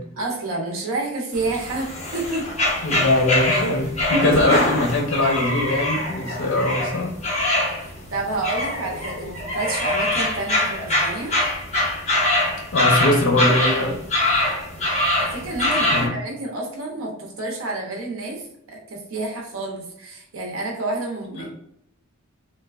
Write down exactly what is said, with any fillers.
اصلا مش رايحه سياحه. في كذا اماكن مكان كده عايز اجيبه يعني بس. طب هقول لك على حاجه، ما فكرتش في اماكن تانية في اسبانيا؟ اه سويسرا برضه. الفكره ان انت الاماكن اصلا ما بتخطرش على بال الناس كسياحه خالص، يعني انا كواحده من